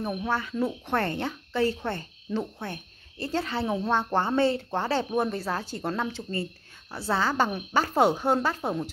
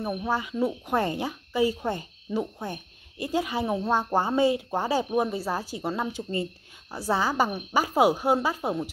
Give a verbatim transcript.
ngồng hoa nụ khỏe nhá, cây khỏe, nụ khỏe. Ít nhất hai ngồng hoa quá mê, quá đẹp luôn với giá chỉ có năm mươi nghìn. Giá bằng bát phở, hơn bát phở một chút.